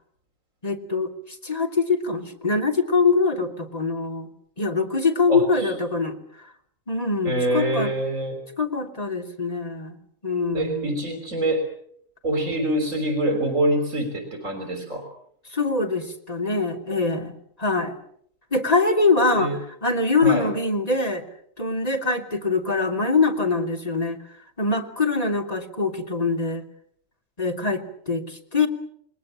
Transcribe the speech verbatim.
えっと、なな、はちじかん、ななじかんぐらいだったかな。いや、ろくじかんぐあ、らいだったかな。うん、近かっ、え近かったですね。うー、え、ん。一日目、お昼過ぎぐらい、午後についてって感じですか？そうでしたね。ええ、はい。で、帰りは、え、あの、夜のはい。便で飛んで帰ってくるから真夜中なんですよね。真っ暗な中飛行機飛んで、えー帰ってきて、